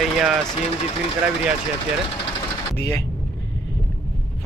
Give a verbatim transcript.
અહીંયા CNG fill કરાવી રહ્યા છે અત્યારે દીએ